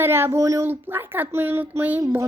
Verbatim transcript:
Abone olup like atmayı unutmayın.